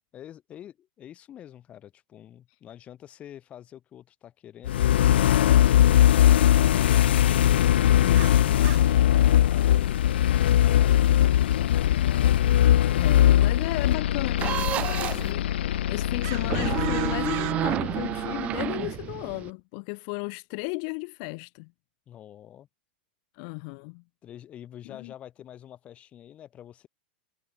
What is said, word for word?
É, é, é isso mesmo, cara. Tipo, não adianta você fazer o que o outro tá querendo. Mas é bacana, cara. Esse fim de semana acho que foi o mais importante que eu tive desde o início do ano. Porque foram os três dias de festa. Nó. Aham. Três- E já E já vai ter mais uma festinha aí, né? Pra você